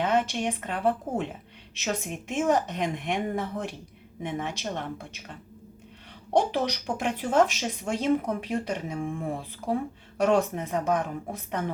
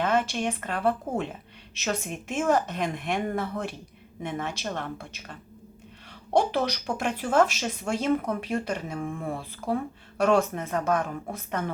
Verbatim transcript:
сяюча яскрава куля, що світила ген-ген на горі, неначе лампочка. Отож, попрацювавши своїм комп'ютерним мозком, Рос незабаром установив,